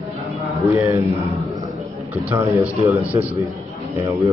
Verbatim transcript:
We're in Catania, still in Sicily, and we're